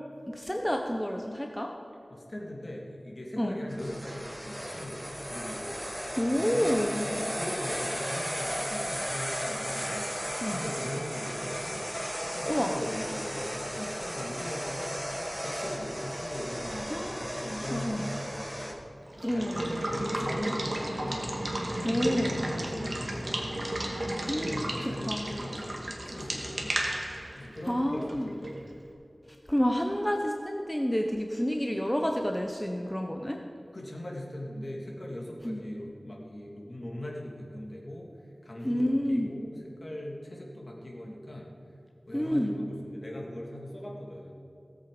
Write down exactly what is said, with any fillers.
스탠드 같은 거를 좀 살까? 어, 스탠드인데 이게 색깔이 한 여섯 가지. 오. 우와. 음. 음. 좋다. 아. 그럼 한 가지 스탠드인데 되게 분위기를 여러 가지가 낼 수 있는 그런 거네? 그치, 한 가지 스탠드인데 색깔이 여섯 가지 막 이 높낮이도 변경되고 강도도 음. 바뀌고 색깔 채색도 바뀌고 하니까 여러 가지 음. 바꿀 수 있는데 내가 그걸 사서 써봤거든.